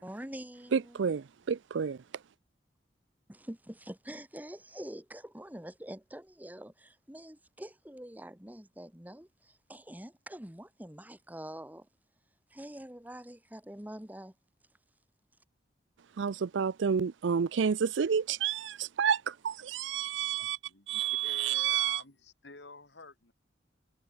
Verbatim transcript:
Morning. Big prayer, big prayer. Hey, good morning, Mister Antonio, Miss Kelly, our NASDAQ note, and good morning, Michael. Hey, everybody. Happy Monday. How's about them um Kansas City Chiefs, Michael? Yeah, I'm still hurting.